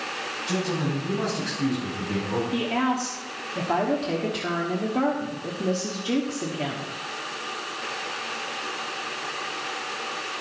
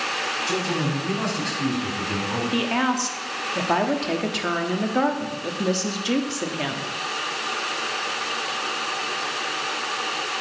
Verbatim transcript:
Gentlemen, you must excuse me for being over... He asked if I would take a turn in the garden with Missus Jukes and him.